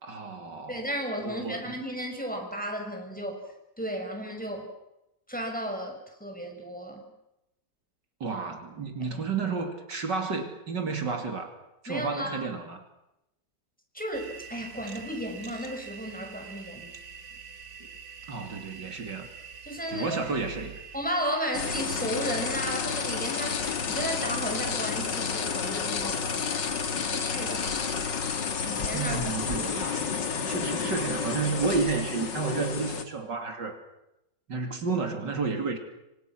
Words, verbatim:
对，但是哦，我同学他如果们天天去网吧的，可能就对，然后他们就抓到了特别多。哇，你你同学那时候十八岁，应该没十八岁吧？去没有网吧能开电脑啊，吗？就是哎呀，管的不严嘛，那个时候哪管那么严？哦，对对，也是这样。就甚至我小时候也是。网吧老板自己熟人呐、或者你跟他你跟他打好一下关系，你就可以拿电脑。太早了，以前哪管那么严？确确确实，好像是我以前也是。你看我这第一次去网吧还是应该是初中的时候，那时候也是未成年。